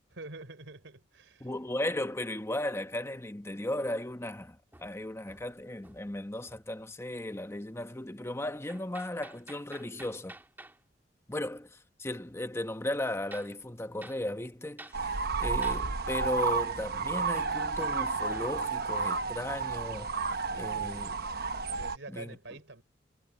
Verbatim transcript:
Bu- Bueno, pero igual, acá en el interior hay unas, hay unas, acá en, en Mendoza está, no sé, la leyenda de Fruti, pero más, yendo más a la cuestión religiosa. Bueno, si el- eh, te nombré a la, a la difunta Correa, ¿viste? Eh, pero también hay puntos ufológicos extraños. eh, Pero decís acá en el país también.